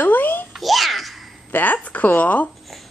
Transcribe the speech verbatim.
Really? Yeah. That's cool.